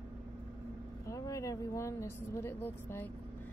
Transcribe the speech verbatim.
Alright everyone, this is what it looks like.